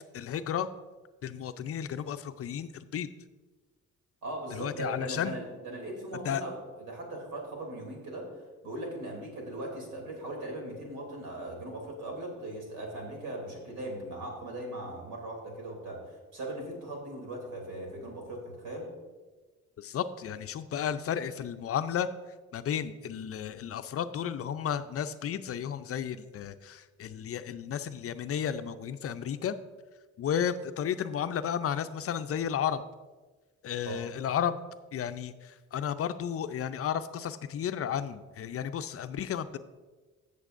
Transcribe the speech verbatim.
الهجره للمواطنين الجنوب افريقيين البيض اه دلوقتي بالظبط. ده ده ده علشان انا ده انا لقيت خبر ده. النهارده، ده حتى قرأت خبر من يومين كده بيقول لك ان امريكا دلوقتي استقبلت حوالي تقريبا مئتين مواطن آه، جنوب افريقي ابيض يست- آه، في امريكا بشكل دايم، مع اقامه دايمه مره واحده كده وبتاع، بسبب ان في اضطهاد ليهم دلوقتي في, في, في جنوب افريقيا، تخيل. بالظبط، يعني شوف بقى الفرق في المعامله ما بين ال- الافراد دول اللي هم ناس بيض زيهم زي ال ال الناس اليمينيه اللي موجودين في امريكا، وطريقه المعامله بقى مع ناس مثلا زي العرب. آه، اه العرب يعني انا برضو يعني اعرف قصص كتير عن، يعني بص، امريكا ما